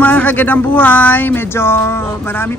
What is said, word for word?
Mga kagandang buhay, medyo marami